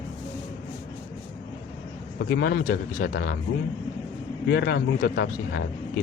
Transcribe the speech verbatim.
Bagaimana menjaga kesehatan lambung? Biar lambung tetap sehat,